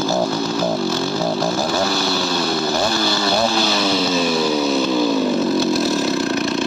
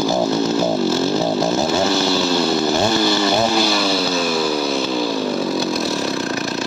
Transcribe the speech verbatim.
(no speech)